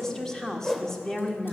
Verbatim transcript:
sister's house was very nice.